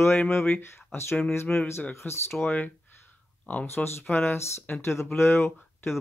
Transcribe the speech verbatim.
A movie. I stream these movies. I got Crystal Story, um, Sorcerer's Apprentice, Into the Blue,